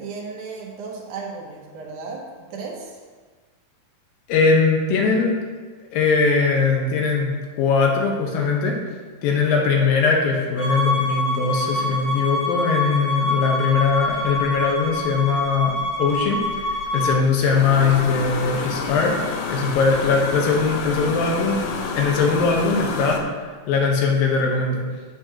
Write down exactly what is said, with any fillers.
Tiene dos álbumes, ¿verdad? ¿Tres? Eh, tienen, eh, tienen cuatro, justamente. Tienen la primera, que fue en el dos mil doce, si no me equivoco. En la primera, el primer álbum se llama Ocean. El segundo se llama The Scar. Eso fue la, la segun- el segundo álbum. En el segundo álbum está la canción que te recomiendo.